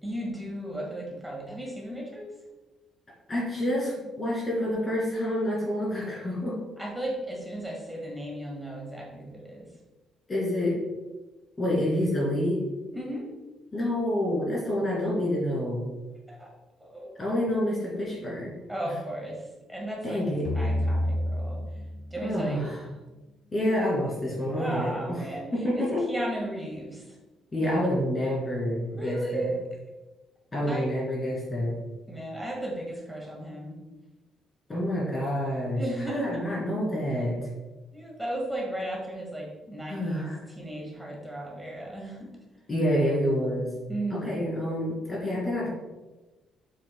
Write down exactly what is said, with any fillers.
You do. I feel like you probably have you seen The Matrix? I just watched it for the first time not too long ago. I feel like as soon as I say the name, you'll know exactly who it is. Is it, wait, and he's the lead? Mm-hmm. No, that's the one I don't need to know. I only know mister Fishburne. Oh, of course. And that's Dang like his it. iconic role. Do you want me to tell you? Yeah, I lost this one. Oh, man. It's Keanu Reeves. Yeah, I would have never really? guessed that. I would have never guessed that. Man, I have the biggest crush on him. Oh my gosh. How did I not know that? Yeah, that was like right after his like nineties teenage heartthrob era. Yeah, yeah, it was. Mm. Okay, um, okay, I think I